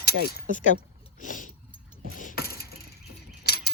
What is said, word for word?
Okay, let's go.